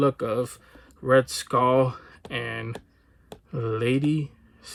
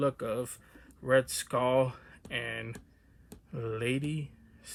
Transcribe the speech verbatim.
look of Red Skull and Lady